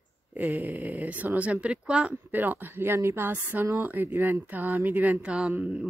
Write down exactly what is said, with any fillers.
E sono sempre qua, però gli anni passano e diventa, mi diventa